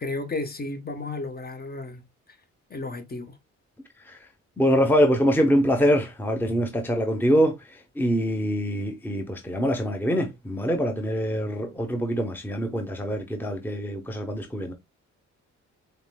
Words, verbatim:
creo que sí vamos a lograr el objetivo. Bueno, Rafael, pues como siempre un placer haber tenido esta charla contigo y, y, pues te llamo la semana que viene, ¿vale? Para tener otro poquito más y ya me cuentas a ver qué tal, qué cosas van descubriendo.